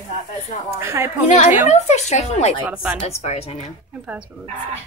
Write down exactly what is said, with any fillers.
But it's not long. High ponytail. You know, I don't know if they're striking lights. A lot of fun. As far as I know. And possibly.